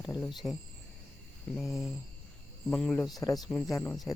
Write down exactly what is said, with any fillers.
કરેલું છે અને બંગલો સરસ મજાનો છે.